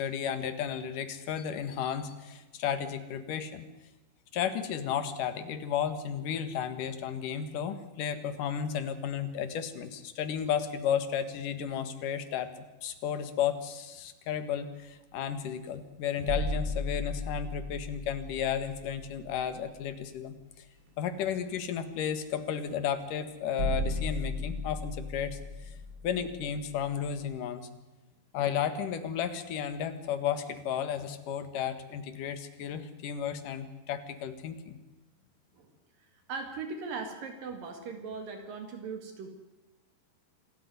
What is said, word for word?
study and data analytics further enhance strategic preparation. Strategy is not static, it evolves in real time based on game flow, player performance, and opponent adjustments. Studying basketball strategy demonstrates that the sport is both cerebral and physical, where intelligence, awareness, and preparation can be as influential as athleticism. Effective execution of plays coupled with adaptive uh, decision making often separates winning teams from losing ones, highlighting the complexity and depth of basketball as a sport that integrates skill, teamwork, and tactical thinking. A critical aspect of basketball that contributes to